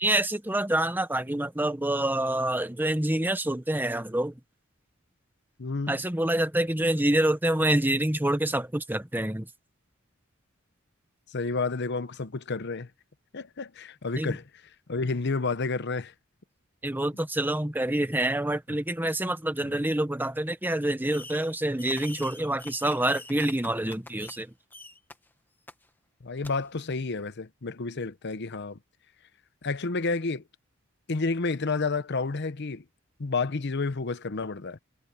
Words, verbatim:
ये ऐसे थोड़ा जानना था कि मतलब अ, जो इंजीनियर्स होते हैं हम लोग, हम्म। ऐसे बोला जाता है कि जो इंजीनियर होते हैं वो इंजीनियरिंग छोड़ के सब कुछ करते हैं। सही बात है, देखो हम सब कुछ कर रहे हैं। अभी कर, नहीं, अभी हिंदी में बातें कर रहे हैं। ये वो तो चलो हम कर ही रहे हैं, बट लेकिन वैसे मतलब जनरली लोग बताते हैं ना कि यार जो इंजीनियर होता है उसे इंजीनियरिंग छोड़ के बाकी सब हर फील्ड की नॉलेज होती है उसे। हाँ, ये बात तो सही है, वैसे मेरे को भी सही लगता है कि हाँ, एक्चुअल में क्या है कि इंजीनियरिंग में इतना ज़्यादा क्राउड है कि बाकी चीज़ों पे भी फोकस करना पड़ता है।